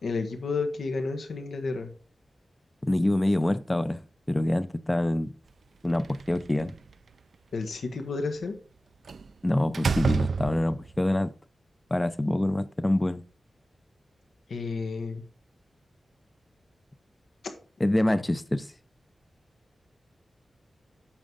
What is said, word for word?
El equipo que ganó eso en Inglaterra. Un equipo medio muerto ahora, pero que antes estaba en un apogeo gigante. ¿El City podría ser? No, pues sí, no estaba en un apogeo de nada. Para hace poco nomás eran buenos. Eh, Es de Manchester, sí.